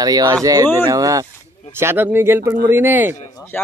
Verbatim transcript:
Seryoso, din naman. Shoutout Miguel Pran mo rin eh.